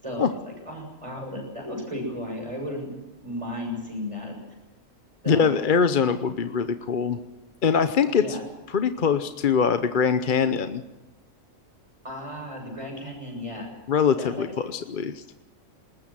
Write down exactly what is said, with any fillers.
So, I Huh. was like, "Oh, wow, that that looks pretty cool, I I wouldn't mind seeing that." Yeah, the So Arizona would be really cool, and I think it's Yeah. pretty close to, uh, the Grand Canyon. Ah, the Grand Canyon, yeah. Relatively Definitely close, at least.